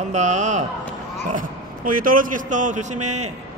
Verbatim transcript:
간다. 어, 얘 떨어지겠어. 조심해.